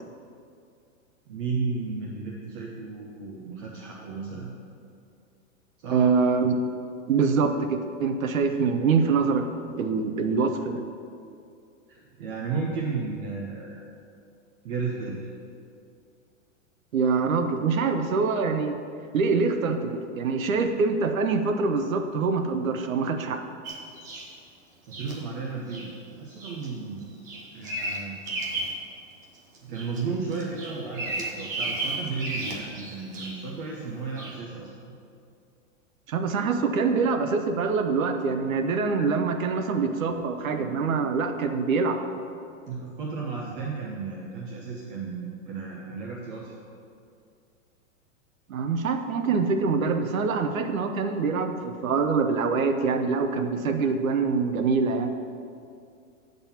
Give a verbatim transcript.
مين من اللي أنت شايفه ما خدش حقه مثلًا؟ صح؟ آآ بالضبط كده، أنت شايف مين؟ مين في نظرك ال الوصف ده؟ يعني ممكن آآ gareth bale. يا راجل! مش عارف، بس هو يعني ليه ليه اخترت بيه؟ يعني شايف إمتى في أنهي فترة بالضبط هو ما اتقدّرش أو ما خدش حقه؟ فترته مع ريال مدريد، أصلًا يعني كان مظلوم شوية كده وقعد على الدكة وبتاع، بس هو كان بينزل يعني كان كان مستواه كويس إن هو يلعب أساسي أصلًا. مش عارف، بس أنا حاسّه كان بيلعب أساسي في أغلب الوقت، يعني نادرًا لمّا كان مثلًا بيتصاب أو حاجة، إنّما لأ، كان بيلعب. في فترة مع زيدان كان ما كانش أساسي، كان كان كان لاعب احتياطي. أنا مش عارف، ممكن الفكر مدرب، بس أنا لأ، أنا فاكر إن هو كان بيلعب في في أغلب الأوقات يعني، لأ وكان بيسجّل أجوان جميلة يعني.